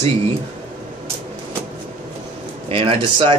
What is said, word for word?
Z, and I decided